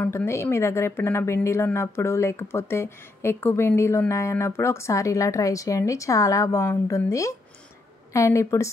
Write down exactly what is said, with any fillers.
ఉంటుంది. మీ దగ్గర ఎప్పుడైనా బెండీలు ఉన్నప్పుడు లేకపోతే ఎక్కువ బెండీలు ఉన్నాయన్నప్పుడు ఒకసారి ఇలా ట్రై చేయండి, చాలా బాగుంటుంది. అండ్ ఇప్పుడు